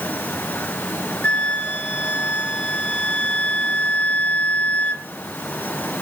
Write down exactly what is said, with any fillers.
(no speech)